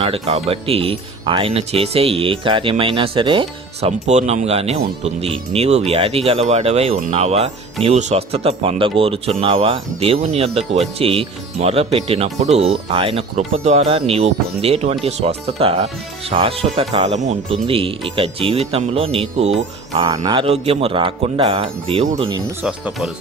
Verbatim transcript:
కాబట్టి ఆయన చేసే ఏ కార్యమైనా సరే సంపూర్ణంగానే ఉంటుంది. నీవు వ్యాధి గలవాడవై ఉన్నావా? నీవు స్వస్థత పొందగోరుచున్నావా? దేవుని యొద్దకు వచ్చి మొర్ర పెట్టినప్పుడు ఆయన కృప ద్వారా నీవు పొందేటువంటి స్వస్థత శాశ్వత కాలము ఉంటుంది. ఇక జీవితంలో నీకు ఆ అనారోగ్యము రాకుండా దేవుడు నిన్ను స్వస్థపరుస్తాడు.